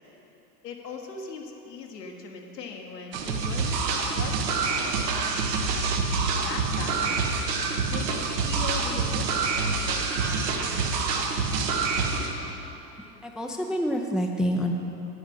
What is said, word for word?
It also seems easier to maintain when enjoying budget and flat tires, making it feel realistic and easy to maintain. I've also been reflecting on